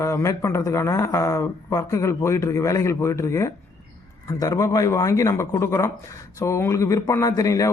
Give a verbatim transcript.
Make பண்ணுறதுக்கான ஒர்க்குகள் போயிட்டுருக்கு, வேலைகள் போயிட்டுருக்கு. தர்பபாய் வாங்கி நம்ம கொடுக்குறோம். ஸோ உங்களுக்கு விற்பனைனா தெரியும் இல்லையா,